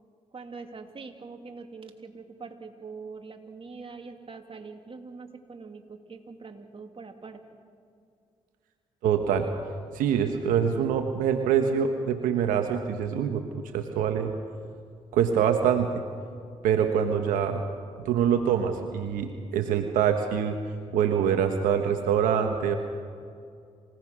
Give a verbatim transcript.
Cuando es así, como que no tienes que preocuparte por la comida y hasta sale incluso más económico que comprando todo por aparte. Total. Sí, es, a veces uno ve el precio de primerazo y tú dices, uy, pucha, esto vale, cuesta bastante, pero cuando ya tú no lo tomas y es el taxi o el Uber hasta el restaurante